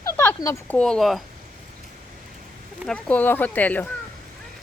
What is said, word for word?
Ну так, навколо, навколо готелю.